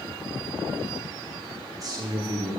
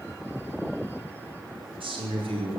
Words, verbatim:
So